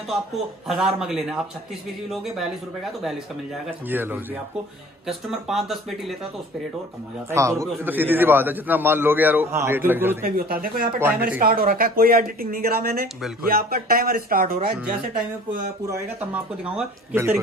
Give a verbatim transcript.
तो आपको हजार मग लेना है, आप छत्तीस पीस लोगे बयालीस रुपए का तो बयालीस का मिल जाएगा। ये लो जी, आपको कस्टमर पांच दस पेटी लेता है तो उस पे रेट और कम हो जाता है। हाँ, तो सीधी सी बात है, जितना माल लोगे यार हाँ, रेट लग जाता है। भी होता है। देखो यहाँ पे टाइमर स्टार्ट हो रखा है, कोई एडिटिंग नहीं करा मैंने, ये आपका टाइमर स्टार्ट हो रहा है। जैसे टाइमर पूरा होगा तब मैं आपको दिखाऊंगा किस तरीके